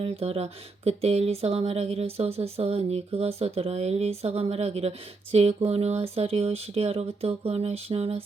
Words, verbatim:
더라. 그때 엘리사가 말하기를 쏘소서 하니 그가 쏘더라. 엘리사가 말하기를 주의 구원은 화살이요 시리아로부터 구원하시는